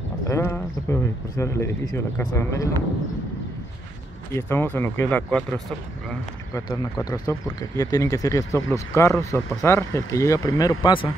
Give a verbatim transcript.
Allá se puede apreciar el edificio de la Casa de Maryland. Y estamos en lo que es la cuatro stop, ¿verdad? Acá está una cuatro stop porque aquí ya tienen que hacer stop los carros al pasar. El que llega primero pasa.